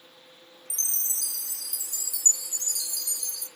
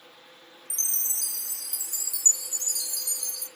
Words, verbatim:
(no speech)